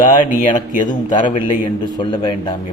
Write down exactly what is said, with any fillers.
நீ எனக்கு எதுவும் தரவில்லை என்று சொல்ல வேண்டாம்.